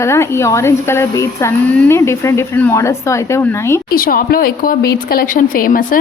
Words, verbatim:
కదా ఈ orange colour beads అన్ని డిఫరెంట్ డిఫరెంట్ మోడల్స్ తో అయితే ఉన్నాయి. ఈ షాప్ లో ఎక్కువ బీడ్స్ కలెక్షన్ ఫేమస్.